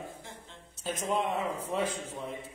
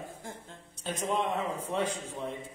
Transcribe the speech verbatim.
it's a lot how our flesh is like.